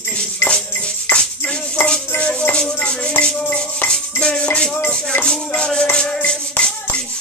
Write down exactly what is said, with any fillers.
Me encontré con un amigo, me dijo te ayudaré.